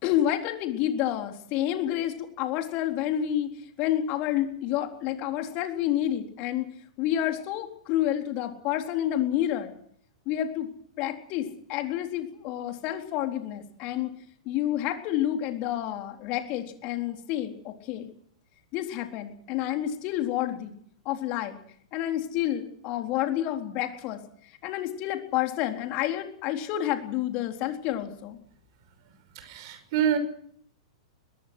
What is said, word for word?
Why can't we give the same grace to ourselves when we when our your like ourselves we need it, and we are so cruel to the person in the mirror. We have to practice aggressive uh, self forgiveness, and you have to look at the wreckage and say, okay, this happened and I am still worthy of life, and I'm still uh, worthy of breakfast, and I'm still a person, and i i should have do the self care also. Hmm.